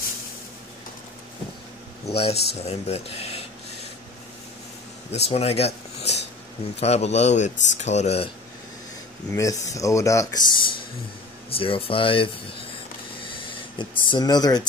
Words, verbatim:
last time, but this one I got from Five Below. It's called a Myth Odox zero five. It's another